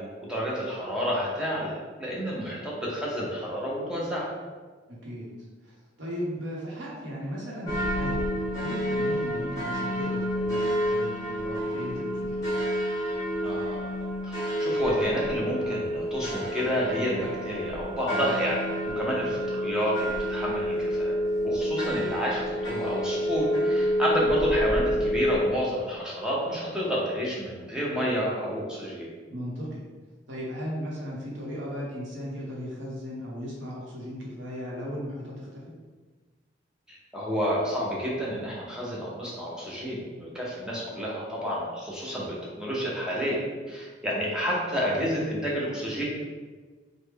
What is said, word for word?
ودرجات الحرارة هتعلى لأن المحيطات بتخزن الحرارة وبتوزعها. أكيد. طيب في الح يعني مثلًا في الحالة دي، إيه العلامات اللي ممكن مثلًا تقدر تبين إن التيار هينزل بسرعة؟ آه. شوف هو الكائنات اللي ممكن تصمت كده هي البكتيريا أو بعضها يعني وكمان الفطريات اللي بتتحمل الجفاف وخصوصا اللي عايشة في التربة أو الصخور. عندك برضو الحيوانات الكبيرة ومعظم الحشرات مش هتقدر تعيش من غير مية أو أكسجين. منطقي. طيب هل مثلًا في طريقة بقى الإنسان يقدر يخزّن أو يصنع أكسجين كفاية لو المحيطات اختفت؟ هو صعب جدا إن احنا نخزن أو نصنع أكسجين إنه يكفي الناس كلها طبعا خصوصا بالتكنولوجيا الحالية. يعني حتى أجهزة إنتاج الأكسجين